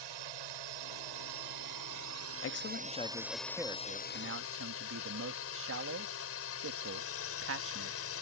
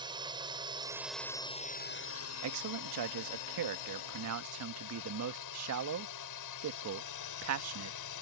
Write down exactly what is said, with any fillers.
Excellent judges of character pronounced him to be the most shallow, fickle, passionate,